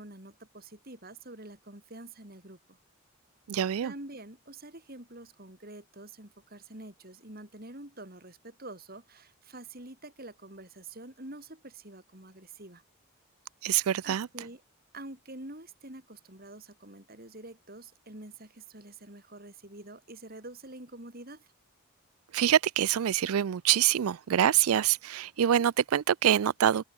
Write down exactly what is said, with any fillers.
una nota positiva sobre la confianza en el grupo. Ya veo. También usar ejemplos concretos, enfocarse en hechos y mantener un tono respetuoso facilita que la conversación no se perciba como agresiva. ¿Es verdad? Así, aunque no estén acostumbrados a comentarios directos, el mensaje suele ser mejor recibido y se reduce la incomodidad. Fíjate que eso me sirve muchísimo. Gracias. Y bueno, te cuento que he notado